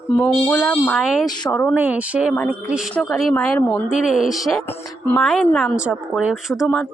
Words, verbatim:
মঙ্গলা মায়ের শরণে এসে মানে কৃষ্ণকালী মায়ের মন্দিরে এসে মায়ের নাম জপ করে শুধুমাত্র